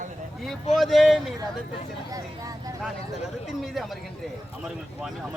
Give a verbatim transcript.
இப்போதே நீ ரதத்தை செலுத்தி நான் இந்த ரதத்தின் மீது அமர்கின்றேன். அமருங்கள் சுவாமி.